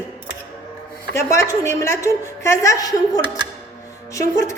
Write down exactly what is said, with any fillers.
ገባችሁ? ነው የምላችሁ። ከዛ ሽንኩርት ሽንኩርት